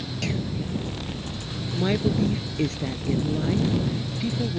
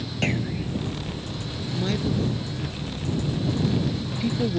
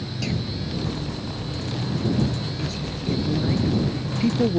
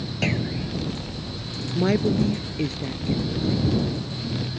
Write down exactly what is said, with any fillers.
My belief is that in life, people